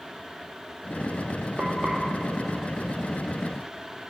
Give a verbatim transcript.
(no speech)